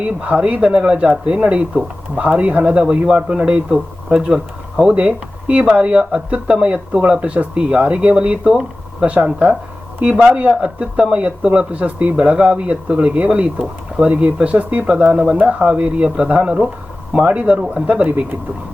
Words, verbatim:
ಭಾರಿ ದನಗಳ ಜಾತ್ರೆ ನಡೆಯಿತು. ಭಾರಿ ಹಣದ ವಹಿವಾಟು ನಡೆಯಿತು. ಪ್ರಜ್ವಲ್: ಹೌದೇ, ಈ ಬಾರಿಯ ಅತ್ಯುತ್ತಮ ಎತ್ತುಗಳ ಪ್ರಶಸ್ತಿ ಯಾರಿಗೆ ಒಲಿಯಿತು? ಪ್ರಶಾಂತ: ಈ ಬಾರಿಯ ಅತ್ಯುತ್ತಮ ಎತ್ತುಗಳ ಪ್ರಶಸ್ತಿ ಬೆಳಗಾವಿ ಎತ್ತುಗಳಿಗೆ ಒಲಿಯಿತು. ಅವರಿಗೆ ಪ್ರಶಸ್ತಿ ಪ್ರದಾನವನ್ನ ಹಾವೇರಿಯ ಪ್ರಧಾನರು ಮಾಡಿದರು ಅಂತ ಬರಿಬೇಕಿತ್ತು.